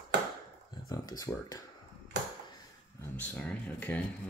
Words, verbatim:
I thought this worked. I'm sorry. Okay,